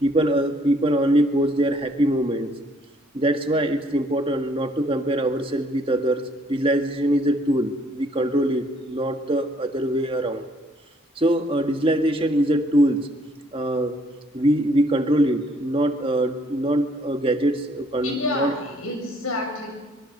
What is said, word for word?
People uh, people only post their happy moments. That's why it's important not to compare ourselves with others. Digitalization is a tool. We control it, not the other way around. So uh, digitalization is a tools. Uh, we we control it, not uh, not uh, gadgets. Uh, con- not. Yeah, exactly.